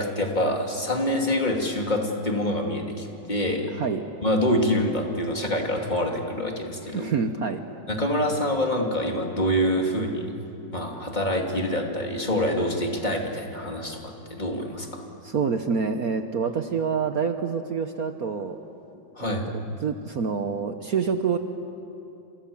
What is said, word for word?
やっぱさんねん生ぐらいで就活ってものが見えてきて、はい、まあ、どう生きるんだっていうのを社会から問われてくるわけですけど、はい、中村さんはなんか今どういうふうに、まあ、働いているであったり将来どうしていきたいみたいな話とかってどう思いますか？そうですね、えー、と私は大学卒業した後、はい、ずその就職を